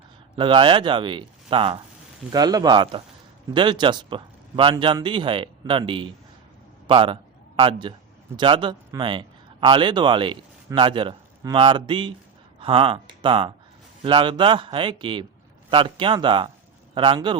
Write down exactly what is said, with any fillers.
ਲਗਾਇਆ ਜਾਵੇ ਤਾਂ ਗੱਲਬਾਤ ਦਿਲਚਸਪ ਬਣ ਜਾਂਦੀ ਹੈ ਡੰਡੀ। ਪਰ ਅੱਜ ਜਦ ਮੈਂ ਆਲੇ ਦੁਆਲੇ ਨਜ਼ਰ ਮਾਰਦੀ ਹਾਂ ਤਾਂ ਲੱਗਦਾ ਹੈ ਕਿ ਤੜਕਿਆਂ ਦਾ ਰੰਗ